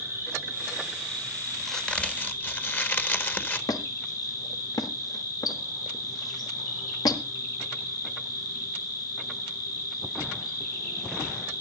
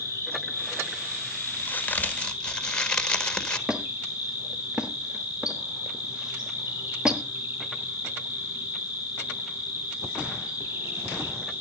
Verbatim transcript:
(no speech)